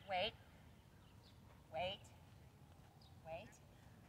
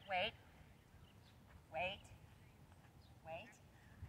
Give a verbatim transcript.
Wait. Wait. Wait.